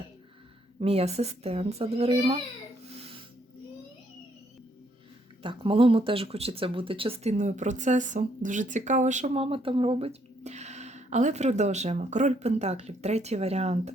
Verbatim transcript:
Мій асистент за дверима. Так, малому теж хочеться бути частиною процесу. Дуже цікаво, що мама там робить. Але продовжуємо. Король пентаклів, третій варіант.